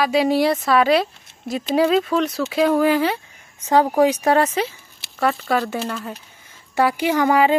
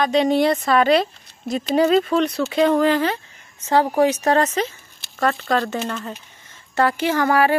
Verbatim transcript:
देनी है। सारे जितने भी फूल सूखे हुए हैं सबको इस तरह से कट कर देना है ताकि हमारे